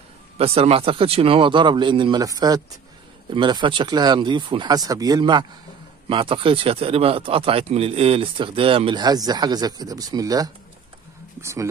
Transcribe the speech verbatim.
بس انا ما اعتقدش ان هو ضرب، لان الملفات الملفات شكلها نظيف ونحاسها بيلمع. ما اعتقدش، هي تقريبا اتقطعت من الايه الاستخدام، الهز، حاجه زي كده. بسم الله بسم الله.